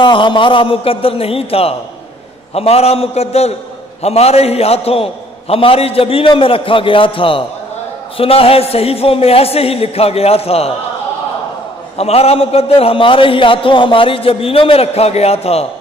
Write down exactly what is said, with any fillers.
हमारा मुकद्दर नहीं था, हमारा मुकद्दर हमारे ही हाथों हमारी जबीनों में रखा गया था। सुना है सहीफों में ऐसे ही लिखा गया था। हमारा मुकद्दर हमारे ही हाथों हमारी जबीनों में रखा गया था।